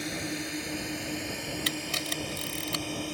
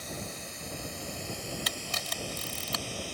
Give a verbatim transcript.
(no speech)